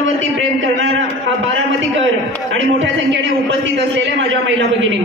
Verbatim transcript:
वरती प्रेम करणारा हा बारामतीकर आणि मोठ्या संख्येने उपस्थित असलेल्या माझ्या महिला भगिनी,